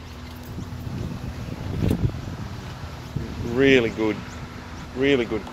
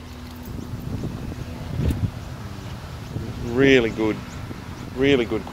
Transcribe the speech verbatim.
Really good, really good.